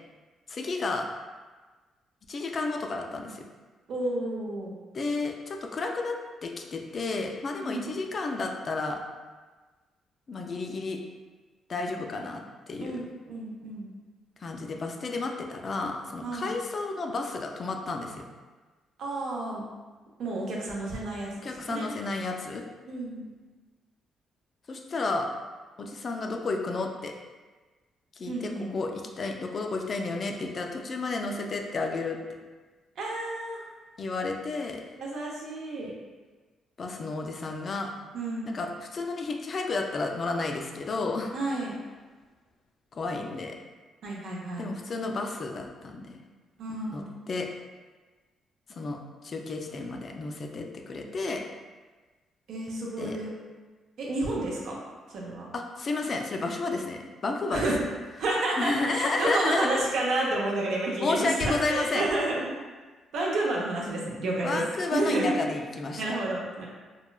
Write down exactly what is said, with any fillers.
次がいちじかんごとかだったんですよ。おでちょっと暗くなってきてて、まあでもいちじかんだったら、まあ、ギリギリ大丈夫かなっていう感じでバス停で待ってたら、その回送のバスが止まったんですよ。ああ、もうお客さん乗せないやつですね。お客さん乗せないやつ、うん、そしたらおじさんがどこ行くのって聞いて、うん、ここ行きたい、どこどこ行きたいんだよねって言ったら、途中まで乗せてってあげるって言われて、優しいバスのおじさんが、うん、なんか普通のにヒッチハイクだったら乗らないですけど、はい、怖いんで、はいはいはい、でも普通のバスだったんで、うん、乗ってその中継地点まで乗せてってくれて、えー、すごい。え、日本ですかそれは？あ、すいません、それ場所はですね、バンクーバーです。どこの話かなと思いながら今聞いてました。申し訳ございません。バンクーバーの話ですね。了解です。バンクーバーの田舎で行きました。なるほど。